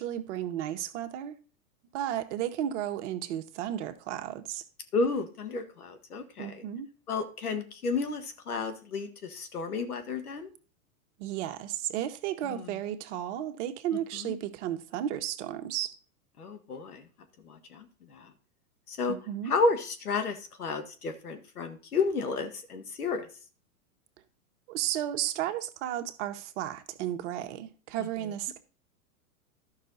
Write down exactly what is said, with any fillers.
usually bring nice weather, but they can grow into thunderclouds. Ooh, thunderclouds. Okay. hmm Well, can cumulus clouds lead to stormy weather then? Yes, if they grow Mm. very tall, they can actually hmm become thunderstorms. Oh boy, have to watch out for that. So, hmm how are stratus clouds different from cumulus and cirrus? So, stratus clouds are flat and gray, covering the Hmm sky